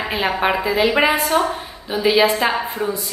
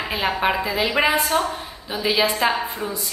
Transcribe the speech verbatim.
en la parte del brazo, donde ya está fruncido.